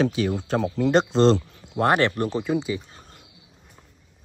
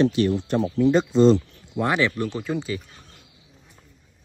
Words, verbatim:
trăm triệu cho một miếng đất vườn quá đẹp luôn cô chú anh chị.